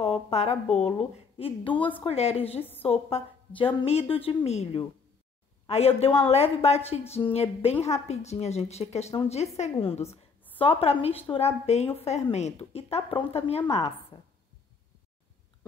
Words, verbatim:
pó para bolo e duas colheres de sopa de amido de milho. Aí eu dei uma leve batidinha, bem rapidinha, gente, questão de segundos, só para misturar bem o fermento. E tá pronta a minha massa.